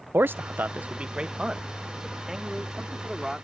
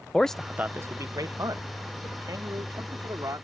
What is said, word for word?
Of course, I thought this would be great fun. Anyway, something for the rock.